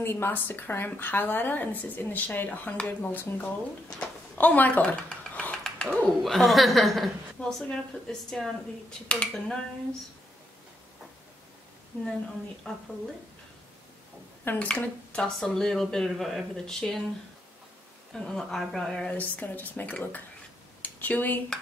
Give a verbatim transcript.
The Master Chrome highlighter, and this is in the shade one hundred Molten Gold. Oh my god! Oh! I'm also going to put this down at the tip of the nose, and then on the upper lip. I'm just going to dust a little bit of it over the chin, and on the eyebrow area. This is going to just make it look dewy.